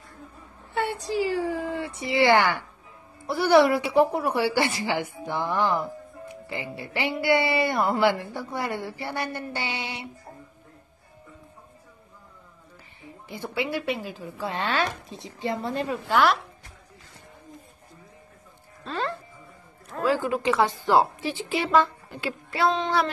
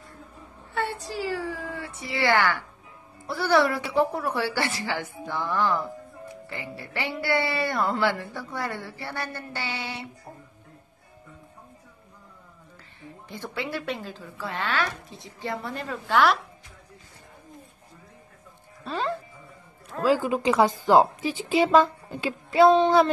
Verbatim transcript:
아, 지유, 지유야. 어쩌다 그렇게 거꾸로 거기까지 갔어? 뱅글뱅글. 엄마는 턱하루도 펴놨는데. 계속 뱅글뱅글 돌 거야. 뒤집기 한번 해볼까? 응? 왜 그렇게 갔어? 뒤집기 해봐. 이렇게 뿅 하면